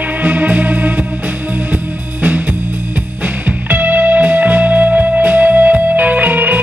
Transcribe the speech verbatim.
(no speech)